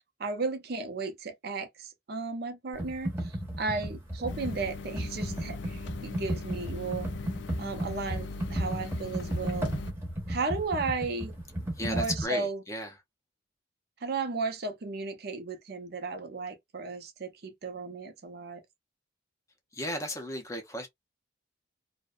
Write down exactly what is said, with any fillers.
I really can't wait to ask, um, my partner. I hoping that the answers that he gives me will, um, align with how I feel as well. How do I Yeah, more that's great. so Yeah. how do I more so communicate with him that I would like for us to keep the romance alive? Yeah, that's a really great question.